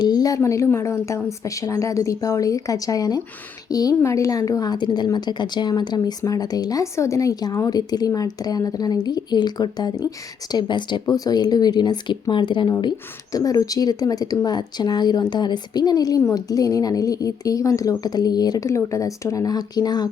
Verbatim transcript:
ಎಲ್ಲರ ಮನೇಲೂ ಮಾಡೋವಂಥ ಒಂದು ಸ್ಪೆಷಲ್ ಅಂದರೆ ಅದು ದೀಪಾವಳಿಗೆ ಕಜ್ಜಾಯನೇ. ಏನು ಮಾಡಿಲ್ಲ ಅಂದರೂ ಆ ದಿನದಲ್ಲಿ ಮಾತ್ರ ಕಜ್ಜಾಯ ಮಾತ್ರ ಮಿಸ್ ಮಾಡೋದೇ ಇಲ್ಲ. ಸೊ ಅದನ್ನು ಯಾವ ರೀತಿಲಿ ಮಾಡ್ತಾರೆ ಅನ್ನೋದನ್ನು ನನಗೆ ಹೇಳ್ಕೊಡ್ತಾ ಇದ್ದೀನಿ ಸ್ಟೆಪ್ ಬೈ ಸ್ಟೆಪ್ಪು. ಸೊ ಎಲ್ಲೂ ವೀಡಿಯೋನ ಸ್ಕಿಪ್ ಮಾಡ್ದಿರ ನೋಡಿ, ತುಂಬ ರುಚಿ ಇರುತ್ತೆ ಮತ್ತು ತುಂಬ ಚೆನ್ನಾಗಿರುವಂಥ ರೆಸಿಪಿ. ನಾನಿಲ್ಲಿ ಮೊದಲೇನೆ ನಾನಿಲ್ಲಿ ಈ ಒಂದು ಲೋಟದಲ್ಲಿ ಎರಡು ಲೋಟದಷ್ಟು ನಾನು ಅಕ್ಕಿನ ಹಾಕಿ